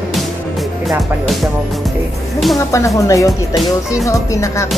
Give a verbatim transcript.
pinapanood na mabuti. Noong mga panahon na yon, Tita Yo, sino ang pinaka